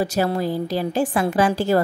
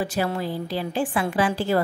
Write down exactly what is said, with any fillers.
వచ్చాము ఏంటి అంటే సంక్రాంతికి